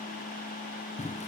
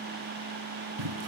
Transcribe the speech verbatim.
(no speech)